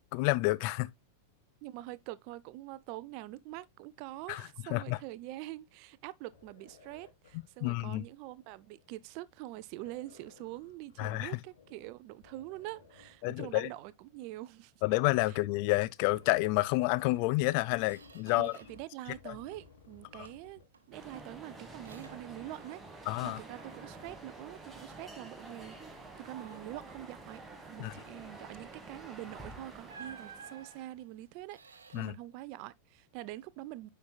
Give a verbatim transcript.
Cũng làm được. Nhưng mà hơi cực thôi, cũng ờ, tốn nào nước mắt cũng có, xong rồi thời gian áp lực mà bị stress, xong rồi có Ừm, những hôm mà bị kiệt sức, không rồi xỉu lên xỉu xuống đi chạy à, nước các kiểu đủ thứ luôn á. đấy, Nói chung là đấy, đồng đội cũng nhiều. ở đấy bà làm kiểu gì vậy? Kiểu chạy mà không ăn không uống gì hết hả? Hay là do Không, tại vì deadline stress thôi? tới. Ừ, cái deadline tới mà cái phần nó liên quan đến lý luận ấy, mà À, thực ra tôi cũng stress nữa, tôi cũng stress là bởi vì thực ra mình lý luận không giỏi, mình chỉ ừ, giỏi những cái cái mà bề nổi thôi, còn đi vào sâu xa đi vào lý thuyết ấy thì mình ừ, không quá giỏi. Là đến khúc đó mình